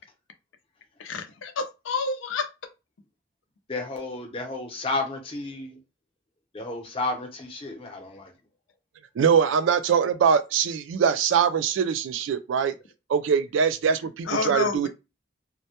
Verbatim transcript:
that whole that whole sovereignty, the whole sovereignty shit, man, I don't like it. No, I'm not talking about. See, you got sovereign citizenship, right? Okay, that's that's what people oh, try no. to do.